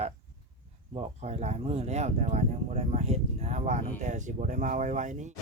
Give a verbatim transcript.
บอกคอยหลายมื้อแล้วแต่ว่ายังบ่ได้มาเฮ็ดนะว่าน้องแต่สิบ่ได้มาไวๆนี้